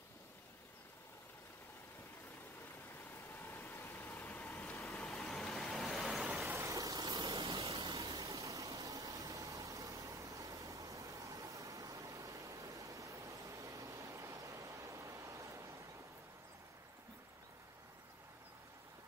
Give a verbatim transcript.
(no speech)